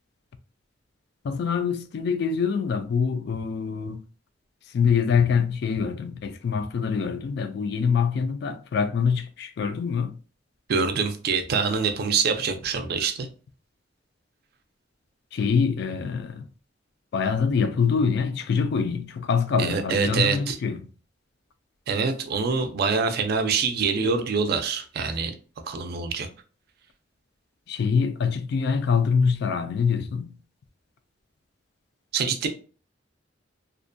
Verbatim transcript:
Hasan abi Steam'de geziyordum da bu e, Steam'de gezerken şeyi gördüm. Eski mafyaları gördüm de bu yeni mafyanın da fragmanı çıkmış gördün mü? Gördüm. G T A'nın yapımcısı yapacakmış onu da işte. Şeyi e, bayağı da yapıldı oyun yani çıkacak oyun. Çok az kaldı. Evet, evet, Haritalar evet. gözüküyor. Evet, onu bayağı fena bir şey geliyor diyorlar. Yani bakalım ne olacak. Şeyi açık dünyaya kaldırmışlar abi ne diyorsun? Sen ciddi